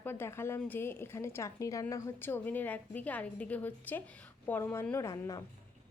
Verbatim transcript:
তারপর দেখালাম যে এখানে চাটনি রান্না হচ্ছে ওভেনের একদিকে, আরেক দিকে হচ্ছে পরমান্ন রান্না।